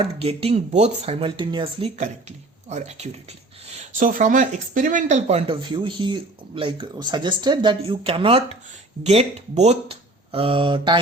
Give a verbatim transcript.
getting both simultaneously correctly or accurately. So from an experimental point of view, he like suggested that you cannot get both uh, time